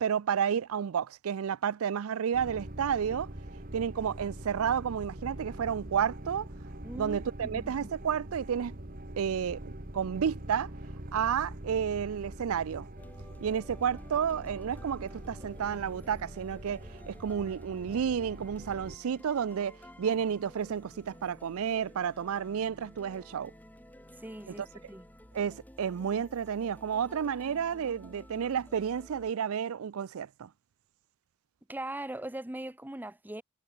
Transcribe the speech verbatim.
pero para ir a un box, que es en la parte de más arriba del estadio. Tienen como encerrado, como imagínate que fuera un cuarto, mm. donde tú te metes a ese cuarto y tienes eh, con vista a eh, el escenario. Y en ese cuarto eh, no es como que tú estás sentado en la butaca, sino que es como un, un living, como un saloncito donde vienen y te ofrecen cositas para comer, para tomar, mientras tú ves el show. Sí, Entonces, sí, sí. Es, es muy entretenido, es como otra manera de, de tener la experiencia de ir a ver un concierto. Claro, o sea, es medio como una fiesta